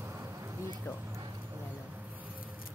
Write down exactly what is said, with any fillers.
dito. Ayan o.